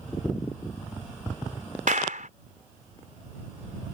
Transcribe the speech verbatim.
(no speech)